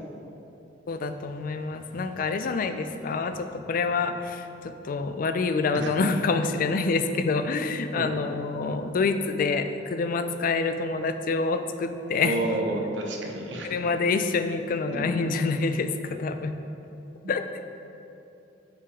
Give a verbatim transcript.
そうだと思います。なんかあれじゃないですか、ちょっとこれはちょっと悪い裏技なのかもしれないですけど、あのドイツで車使える友達を作っておー、確かに。車で一緒に行くのがいいんじゃないですか、多分。